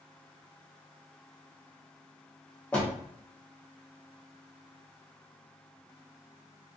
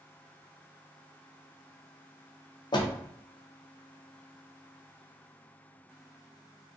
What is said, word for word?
(no speech)